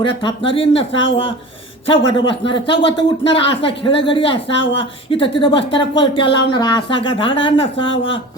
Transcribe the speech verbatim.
पुऱ्यात थापणारी नसावा, चौघात बसणारा चौघात उठणारा असा खेळगडी असावा, इथं तिथं बसणारा कोलट्या लावणारा असा गधाडा नसावा.